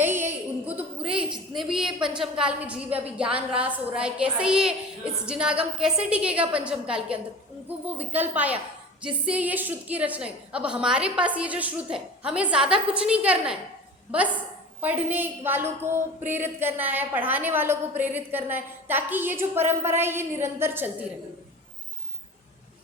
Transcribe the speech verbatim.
यही यही उनको तो पूरे जितने भी ये पंचम काल में जीव है, अभी ज्ञान रास हो रहा है, कैसे ये इस जिनागम कैसे टिकेगा पंचम काल के अंदर, उनको वो विकल्प आया जिससे ये श्रुत की रचना है। अब हमारे पास ये जो श्रुत है, हमें ज़्यादा कुछ नहीं करना है, बस पढ़ने वालों को प्रेरित करना है, पढ़ाने वालों को प्रेरित करना है, ताकि ये जो परंपरा है ये निरंतर चलती रहे।